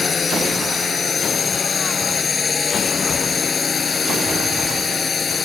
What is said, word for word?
(no speech)